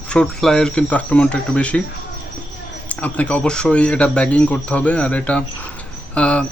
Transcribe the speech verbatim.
Fruit ফ্লাইয়ের কিন্তু আক্রমণটা একটু বেশি, আপনাকে অবশ্যই এটা ব্যাগিং করতে হবে। আর এটা